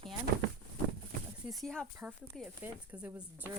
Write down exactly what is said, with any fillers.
can. See, see how perfectly it fits? Because it was durable.